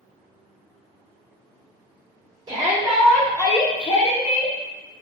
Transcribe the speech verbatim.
Ten dollars? Are you kidding me?